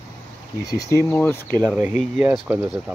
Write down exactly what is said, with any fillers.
Insistimos que las rejillas cuando se